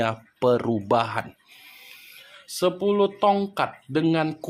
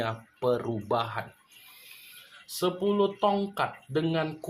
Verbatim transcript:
perubahan. Sepuluh tongkat dengan